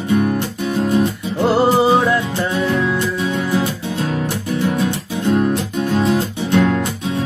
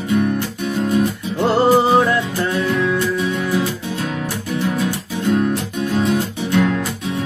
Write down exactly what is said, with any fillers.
Oh doctor,